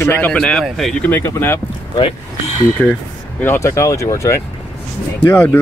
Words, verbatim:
You can make up an explain. app. Hey, you can make up an app, right? Okay. You know how technology works, right? Yeah, I do.